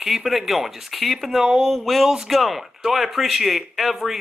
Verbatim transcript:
Keeping it going. Just keeping the old wheels going. So I appreciate every